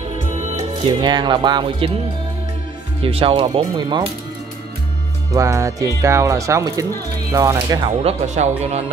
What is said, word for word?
Chiều ngang là ba mươi chín, chiều sâu là bốn mươi mốt và chiều cao là sáu mươi chín. Lo này cái hậu rất là sâu cho nên